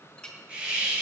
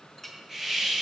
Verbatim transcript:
Shh.